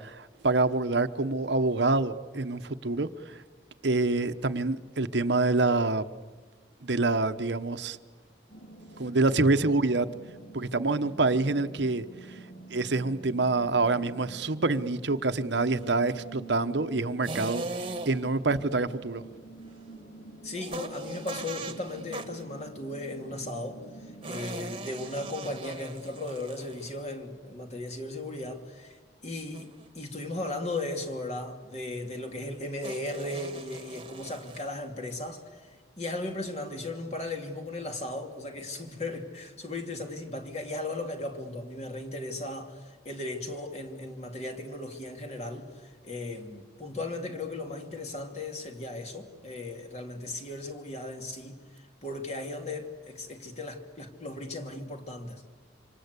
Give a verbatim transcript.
para abordar como abogado en un futuro. Eh, también el tema de la, de la, digamos, de la ciberseguridad, porque estamos en un país en el que ese es un tema ahora mismo, es súper nicho, casi nadie está explotando y es un mercado enorme para explotar a futuro. Sí, a mí me pasó justamente esta semana, estuve en un asado eh, de una compañía que es nuestra proveedora de servicios en, en materia de ciberseguridad y, y estuvimos hablando de eso, ¿verdad? De, de lo que es el M D R y, y cómo se aplica a las empresas. Y es algo impresionante, hicieron un paralelismo con el asado, cosa que es súper súper interesante y simpática, y es algo a lo que yo apunto. A mí me reinteresa el derecho en, en materia de tecnología en general. Eh, puntualmente creo que lo más interesante sería eso, eh, realmente ciberseguridad en sí, porque ahí es donde ex existen las, las, los breaches más importantes.